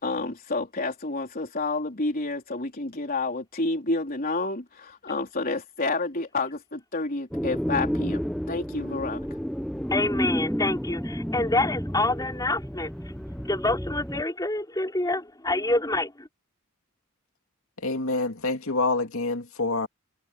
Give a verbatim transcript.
Um, so Pastor wants us all to be there so we can get our team building on. Um, so that's Saturday, August the thirtieth at five p.m. Thank you, Veronica. Amen. Thank you. And that is all the announcements. Devotion was very good, Cynthia. I yield the mic. Amen. Thank you all again for